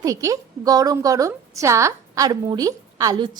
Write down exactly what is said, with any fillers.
থেকে গরম গরম চা আর মুড়ি, আলুর